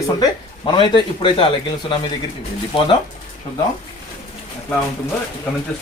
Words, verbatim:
ఉంటే మనమైతే ఇప్పుడైతే ఆ లెగ్గిన్స్ ఉన్న మీ దగ్గరికి వెళ్ళిపోదాం, చూద్దాం ఎట్లా ఉంటుందో. ఇక్కడ నుంచి